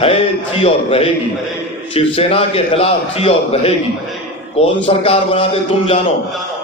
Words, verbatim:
है, थी और रहेगी, शिवसेना के खिलाफ थी और रहेगी। कौन सरकार बना दे तुम जानो।